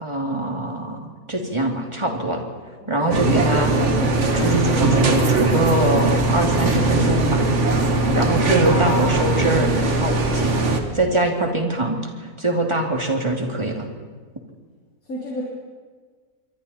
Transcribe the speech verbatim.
呃，这几样吧，差不多了。然后就给它煮煮煮煮煮个二三十分钟吧。然后最后大火收汁儿，然后再加一块冰糖，最后大火收汁儿就可以了。所以这个。